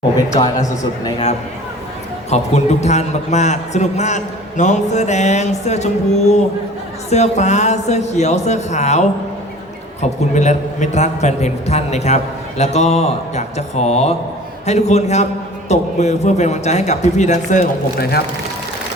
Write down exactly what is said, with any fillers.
ผมเป็นจอยกันสุดๆนะครับขอบคุณทุกท่านมากๆสนุกมากน้องเสื้อแดงเสื้อชมพูเสื้อฟ้าเสื้อเขียวเสื้อขาวขอบคุณเป็นมิตรรักแฟนเพลงทุกท่านนะครับแล้วก็อยากจะขอให้ทุกคนครับตบมือเพื่อเป็นกำลังใจให้กับพี่ๆแดนเซอร์ของผมหน่อยครับ